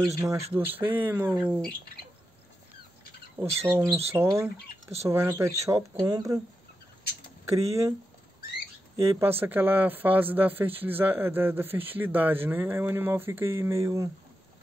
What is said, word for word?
Dois machos, duas fêmeas, ou, ou só um só. A pessoa vai na pet shop, compra, cria, e aí passa aquela fase da, fertiliza, da, da fertilidade, né? Aí o animal fica aí meio